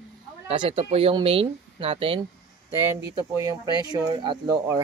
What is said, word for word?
Tapos ito po yung main natin. Then dito po yung pressure at low or